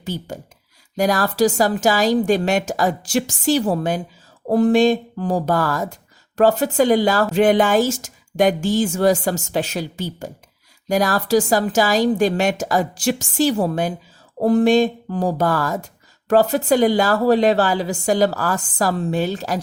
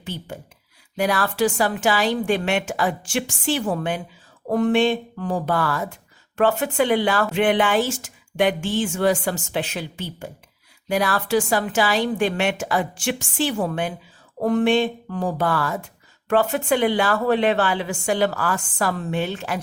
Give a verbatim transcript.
people. Then after some time, they met a gypsy woman, Umm Mubad. Prophet ﷺ realized that these were some special people. Then after some time, they met a gypsy woman, Umm Mubad. Prophet ﷺ asked some milk, and